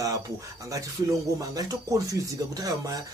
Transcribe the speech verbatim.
apo angati feel ngoma angati to confuse kuti ayo